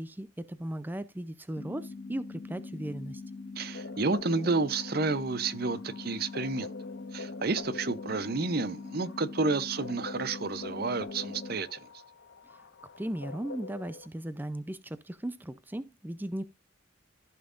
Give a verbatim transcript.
Это помогает видеть свой рост и укреплять уверенность. Я вот иногда устраиваю себе вот такие эксперименты. А есть вообще упражнения, ну, которые особенно хорошо развивают самостоятельность? К примеру, давай себе задание без четких инструкций, веди